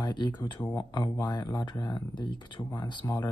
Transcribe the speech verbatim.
y equal to uh, y larger and equal to one smaller